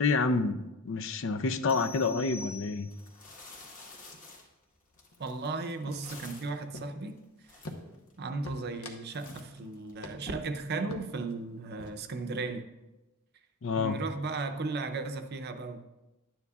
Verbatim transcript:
ايه يا عم، مش مفيش طلعة كده قريب ولا ايه؟ والله بص، كان في واحد صاحبي عنده زي شقة في ال- شقة خاله في الإسكندرية. اه. بنروح بقى كل أجازة فيها بقى.